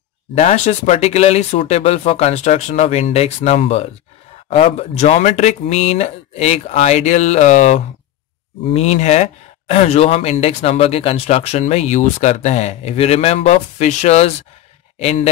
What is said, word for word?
Dash is particularly suitable for construction of index numbers. अब geometric mean एक ideal uh, mean है जो हम index number के construction में use करते हैं. If you remember Fisher's index